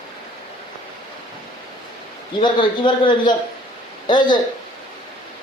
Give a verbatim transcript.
কি বের করে কি বের করে বিচার? এই যে